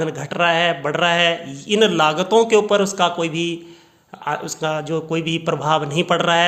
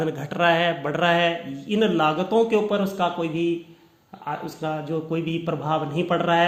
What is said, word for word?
घट रहा है, बढ़ रहा है, इन लागतों के ऊपर उसका कोई भी उसका जो कोई भी प्रभाव नहीं पड़ रहा है।